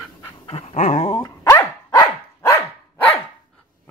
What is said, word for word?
Oh.